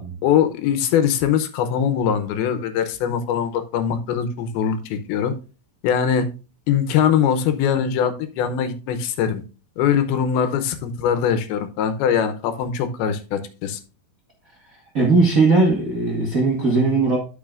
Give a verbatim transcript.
O ister istemez kafamı bulandırıyor ve derslerime falan odaklanmakta da çok zorluk çekiyorum. Yani imkanım olsa bir an önce atlayıp yanına gitmek isterim. Öyle durumlarda sıkıntılarda yaşıyorum kanka. Yani kafam çok karışık açıkçası. E bu şeyler e, senin kuzenin Murat